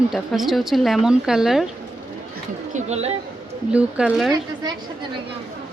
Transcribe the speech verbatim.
এটা ফার্স্টে হচ্ছে লেমন কালার, কি বলে ব্লু কালার,